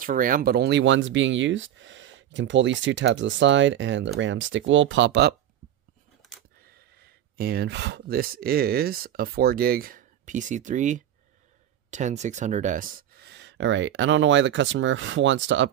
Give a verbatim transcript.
for RAM, but only one's being used, you can pull these two tabs aside and the RAM stick will pop up. And this is a four gig P C three ten six hundred S. Alright, I don't know why the customer wants to